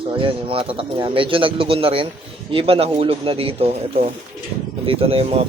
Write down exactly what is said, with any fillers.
So ayan yung mga tatak niya. Medyo naglugon na rin. Iba nahulog na dito. Ito. Nandito na yung mga